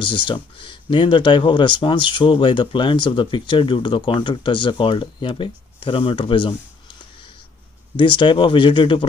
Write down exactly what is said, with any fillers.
system. Name the type of response shown by the plants of the picture due to the contact touch called यहाँ पे thermotropism. This type of vegetative